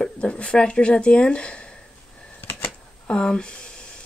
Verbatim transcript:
the refractors at the end. Um,